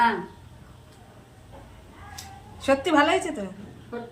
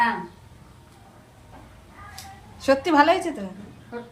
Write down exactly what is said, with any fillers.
সত্যি ভালো হয়েছে তো?